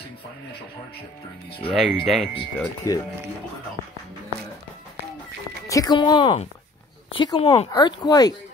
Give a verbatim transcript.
Financial hardship during these yeah, you're dancing, so it's good. Chicka Wong! Chicka Wong! Earthquake!